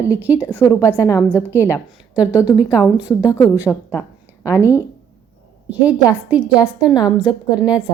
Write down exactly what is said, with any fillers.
लिखित स्वरूपाचा नामजप केला तर तो तुम्ही काउंटसुद्धा करू शकता. आणि हे जास्तीत जास्त नामजप करण्याचा